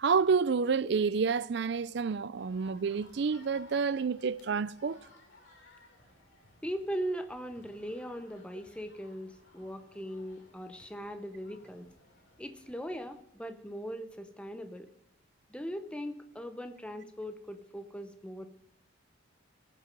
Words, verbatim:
How do rural areas manage the mo- mobility with the limited transport? People on rely on the bicycles, walking, or shared vehicles. It's slower but more sustainable. Do you think urban transport could focus more?